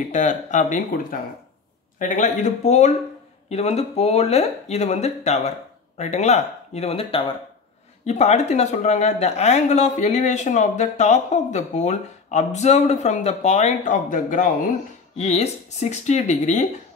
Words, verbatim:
Metre அப்படின்னு கொடுத்துட்டாங்க ரைட்டுங்களா. இது போல், இது வந்து போல், இது வந்து டவர் ரைட்டுங்களா. இது வந்து டவர். இப்போ அடுத்து என்ன சொல்கிறாங்க, த angle of elevation of the top of the pole observed from the point of the ground is sixty degree